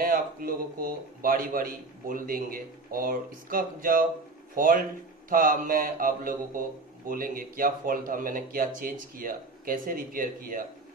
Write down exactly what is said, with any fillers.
आप लोगों को बारी बारी बोल देंगे और इसका जो फॉल्ट था मैं आप लोगों को बोलेंगे क्या फॉल्ट था, मैंने क्या चेंज किया, कैसे रिपेयर किया।